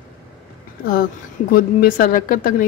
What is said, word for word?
गोद में सर रखकर तक नहीं